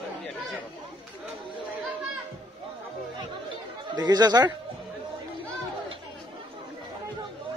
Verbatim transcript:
দেখিছে স্যার